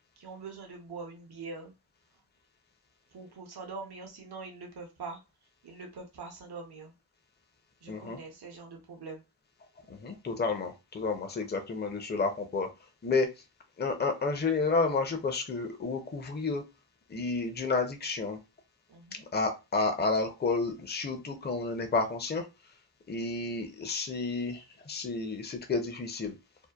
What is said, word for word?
qui ont besoin de boire une bière pour, pour s'endormir, sinon ils ne peuvent pas, ils ne peuvent pas s'endormir. Je mm-hmm. connais ce genre de problème. Mm-hmm. Totalement, totalement, c'est exactement de cela qu'on parle. Mais en, en, en général, moi je pense que recouvrir d'une addiction mm-hmm. à, à, à l'alcool, surtout quand on n'en est pas conscient, et c'est, c'est, c'est très difficile.